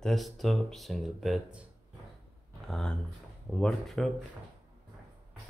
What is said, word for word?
desktop, single bed and wardrobe.